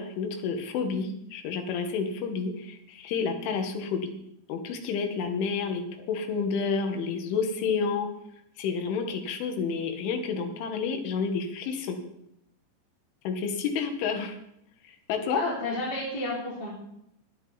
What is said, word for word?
Une autre phobie, j'appellerais ça une phobie, c'est la thalassophobie. Donc tout ce qui va être la mer, les profondeurs, les océans, c'est vraiment quelque chose, mais rien que d'en parler, j'en ai des frissons. Ça me fait super peur. Pas toi ? Ah, t'as jamais été en profond ?